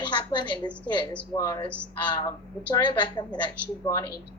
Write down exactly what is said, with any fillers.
What happened in this case was um, Victoria Beckham had actually gone into